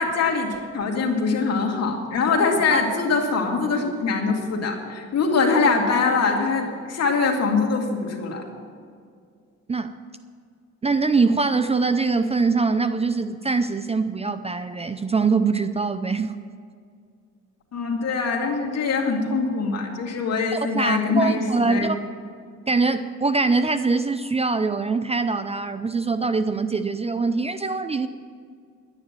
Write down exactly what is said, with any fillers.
他家里条件不是很好，然后他现在租的房子都是男的付的。如果他俩掰了，他下个月房租都付不出了。那，那那你话都说到这个份上，那不就是暂时先不要掰呗，就装作不知道呗。嗯，对啊，但是这也很痛苦嘛，就是我也现在跟他一起在。感觉我感觉他其实是需要有人开导他，而不是说到底怎么解决这个问题，因为这个问题。